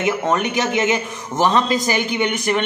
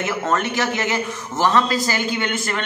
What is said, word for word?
only क्या किया गया, वहां पे सेल की वैल्यू सेवन